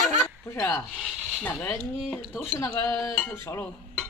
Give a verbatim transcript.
不是，那个你都是那个头烧肉。